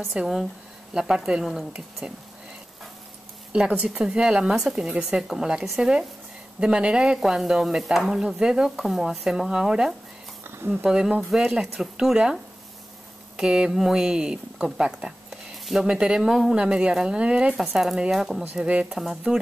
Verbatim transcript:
según la parte del mundo en que estemos. La consistencia de la masa tiene que ser como la que se ve, de manera que cuando metamos los dedos, como hacemos ahora, podemos ver la estructura, que es muy compacta. Lo meteremos una media hora en la nevera y pasada la media hora, como se ve, está más dura.